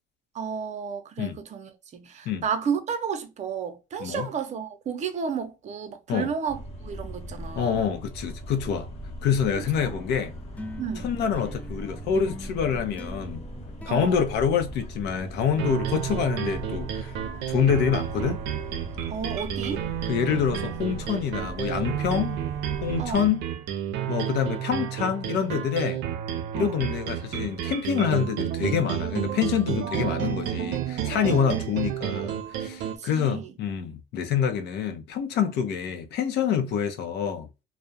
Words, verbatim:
어 그래 음. 그거 정해야지. 음. 나 그것도 해 보고 싶어. 펜션 뭐? 가서 고기 구워 먹고 막 어. 불멍하고 이런 거 있잖아. 어어, 그치, 그치. 그거 좋아. 그래서 내가 생각해 본 게, 응. 첫날은 어차피 우리가 서울에서 출발을 하면, 어. 강원도로 바로 갈 수도 있지만, 강원도를 거쳐가는데 또 좋은 데들이 많거든? 어 어디? 그 예를 들어서 홍천이나 뭐 양평, 어. 홍천, 뭐 그다음에 평창 이런 데들에 이런 어. 동네가 사실 캠핑을 하는 데들이 되게 많아. 그러니까 펜션도 되게 많은 거지. 산이 워낙 좋으니까. 그래서 그치. 음, 내 생각에는 평창 쪽에 펜션을 구해서